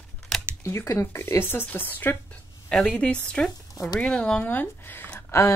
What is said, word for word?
you can, it's just a strip, L E D strip, a really long one.